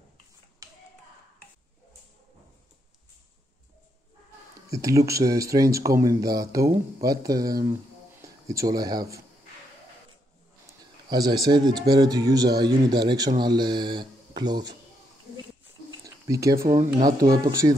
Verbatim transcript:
It looks uh, strange coming the toe, but um, it's all I have. As I said, it's better to use a unidirectional uh, cloth. Be careful not to epoxy